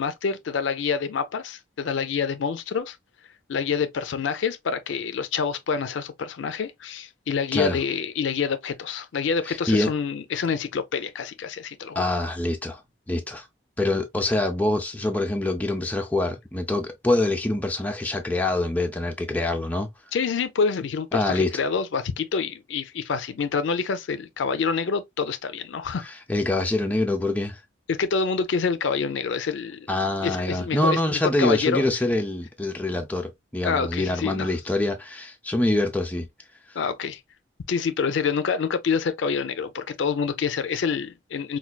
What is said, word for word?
Master, te da la guía de mapas, te da la guía de monstruos, la guía de personajes para que los chavos puedan hacer su personaje y la guía claro. de y la guía de objetos. La guía de objetos es, un, es una enciclopedia casi, casi así te lo juro. Ah, listo, listo. Pero, o sea, vos, yo por ejemplo quiero empezar a jugar, me toca, puedo elegir un personaje ya creado en vez de tener que crearlo, ¿no? Sí, sí, sí, puedes elegir un personaje ah, creado, basiquito y, y, y fácil. Mientras no elijas el caballero negro, todo está bien, ¿no? ¿El caballero negro por qué? Es que todo el mundo quiere ser el caballero negro, es el... Ah, es, es mejor, no, no, es ya te digo, caballero. Yo quiero ser el, el relator, digamos, ah, okay, ir armando sí, la historia. Yo me divierto así. Ah, ok. Sí, sí, pero en serio, nunca, nunca pidas ser caballero negro, porque todo el mundo quiere ser, es el... En, en